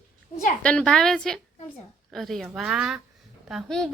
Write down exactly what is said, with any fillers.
તને ભાવે છે? અરે વાહ, હું